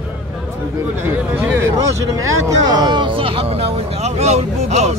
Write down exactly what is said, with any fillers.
الراجل معاك يا صاحبنا والبوبا